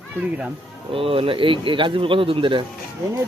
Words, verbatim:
কুড়ি গ্রাম। ও না, এই গাজীপুর কত দিন ধরে?